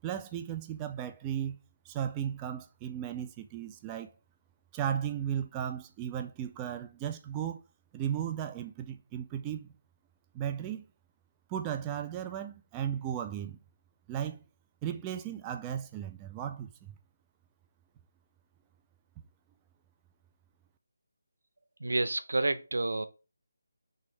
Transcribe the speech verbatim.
Plus, we can see the battery swapping comes in many cities, like charging will comes even quicker. Just go remove the empty, empty battery, put a charger one, and go again. Like replacing a gas cylinder. What you say? Yes, correct. Uh,